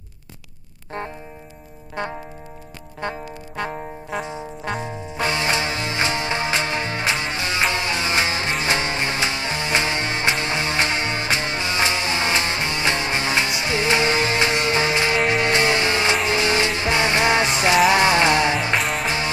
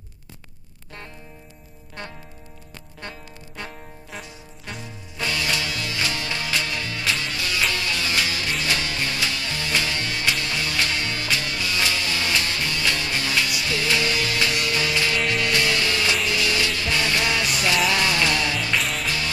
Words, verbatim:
(no speech)